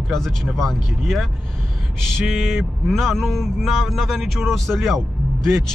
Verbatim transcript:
creează cineva în chirie și na, nu avea niciun rost să-l iau. De ce?